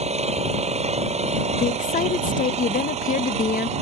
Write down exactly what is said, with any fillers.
The excited state he then appeared to be in